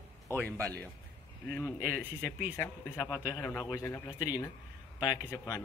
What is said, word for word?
o inválido. Si se pisa, el zapato dejará una huella en la plastilina para que se pueda